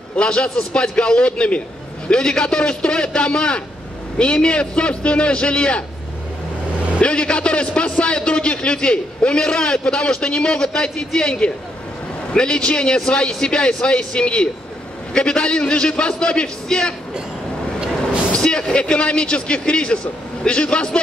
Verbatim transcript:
ложатся спать голодными. Люди, которые строят дома, не имеют собственного жилья. Люди, которые спасают других людей, умирают, потому что не могут найти деньги на лечение своей, себя и своей семьи. Капитализм лежит в основе всех, всех экономических кризисов. Лежит в основе